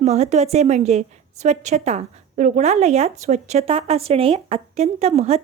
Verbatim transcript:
महत्त्वाचे म्हणजे स्वच्छता. रुग्णालयात स्वच्छता असणे अत्यंत महत्त्वाचे